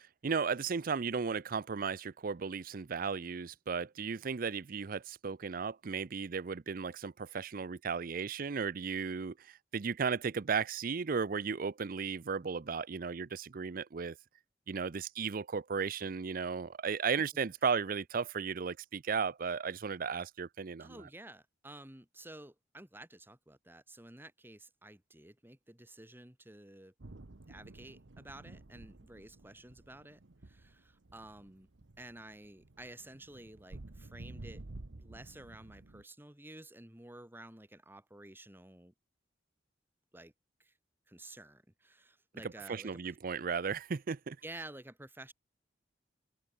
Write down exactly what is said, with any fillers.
You know, at the same time, you don't want to compromise your core beliefs and values, but do you think that if you had spoken up, maybe there would have been like some professional retaliation, or do you did you kind of take a back seat, or were you openly verbal about, you know, your disagreement with, you know, this evil corporation? You know, I, I understand it's probably really tough for you to like speak out, but I just wanted to ask your opinion on Oh that. yeah. Um so I'm glad to talk about that. So in that case, I did make the decision to advocate about it and raise questions about it. Um and I I essentially like framed it less around my personal views and more around like an operational like concern. Like a Like uh like professional a prof- viewpoint, rather. yeah, like a professional